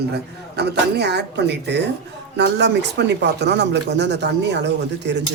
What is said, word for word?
நம்ம தண்ணி ஆட் பண்ணிவிட்டு நல்லா மிக்ஸ் பண்ணி பார்த்தோன்னா நம்மளுக்கு வந்து அந்த தண்ணி அளவு வந்து தெரிஞ்சு